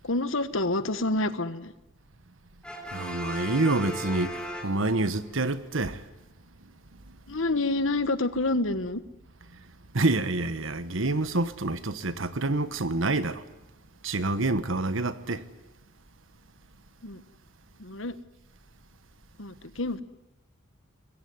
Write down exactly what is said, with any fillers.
このソフトは渡さないからね。まあいいよ別に、お前に譲ってやるって。何何か企んでんの？いやいやいや、ゲームソフトの一つで企みもクソもないだろ。違うゲーム買うだけだって。うん、あれ？待って、ゲーム